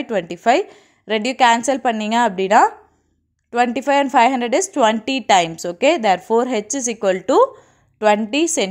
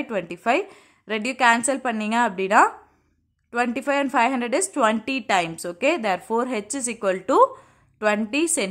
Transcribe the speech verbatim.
twenty-five. ரெண்டு cancel பண்ணீங்க அப்படின்னா twenty-five and five hundred is twenty times. Okay, therefore H is equal to twenty centimeters.